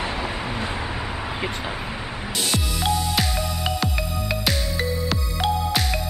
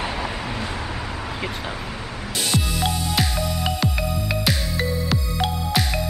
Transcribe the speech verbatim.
Good stuff.